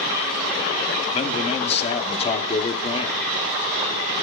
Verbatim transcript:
Hundred men sat and talked over playing.